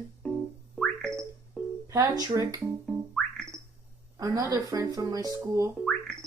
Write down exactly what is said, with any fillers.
Patrick, another friend from my school,